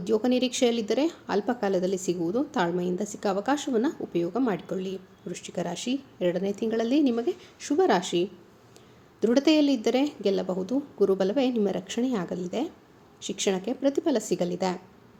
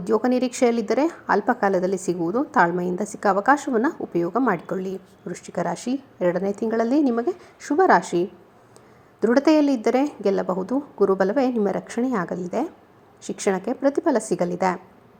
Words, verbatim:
ಉದ್ಯೋಗ ನಿರೀಕ್ಷೆಯಲ್ಲಿದ್ದರೆ ಅಲ್ಪಕಾಲದಲ್ಲಿ ಸಿಗುವುದು, ತಾಳ್ಮೆಯಿಂದ ಸಿಕ್ಕ ಅವಕಾಶವನ್ನು ಉಪಯೋಗ ಮಾಡಿಕೊಳ್ಳಿ. ವೃಶ್ಚಿಕ ರಾಶಿ, ಎರಡನೇ ತಿಂಗಳಲ್ಲಿ ನಿಮಗೆ ಶುಭ ರಾಶಿ. ದೃಢತೆಯಲ್ಲಿ ಇದ್ದರೆ ಗೆಲ್ಲಬಹುದು. ಗುರುಬಲವೇ ನಿಮ್ಮ ರಕ್ಷಣೆಯಾಗಲಿದೆ. ಶಿಕ್ಷಣಕ್ಕೆ ಪ್ರತಿಫಲ ಸಿಗಲಿದೆ.